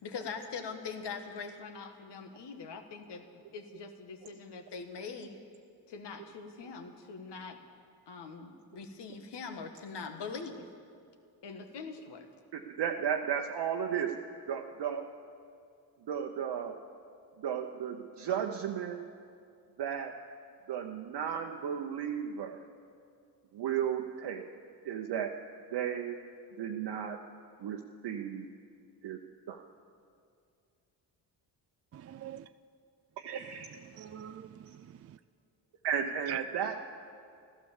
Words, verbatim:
Because I still don't think God's grace ran out for them either. I think that it's just a decision that they made to not choose him, to not um, receive him, or to not believe in the finished work. That, that, that's all it is. The, the, the, the, the, the judgment that the non-believer will take is that they did not receive his son. And, and at that